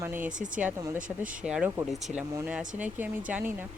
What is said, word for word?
মানে এসেছি আর তোমাদের সাথে শেয়ারও করেছিলাম, মনে আছে নাকি আমি জানি না।